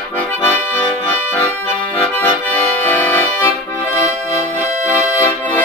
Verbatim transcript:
(no speech)